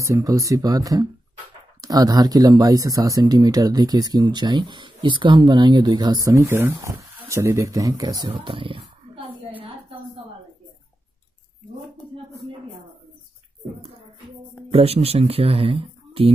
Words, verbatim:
Simple सी बात है। आधार की लंबाई से सात सेंटीमीटर अधिक है इसकी ऊंचाई। इसका हम बनाएंगे द्विघात समीकरण। चलिए देखते हैं कैसे होता है ये। प्रश्न संख्या है